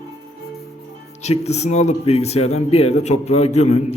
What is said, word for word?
Çıktısını alıp bilgisayardan bir yerde toprağa gömün.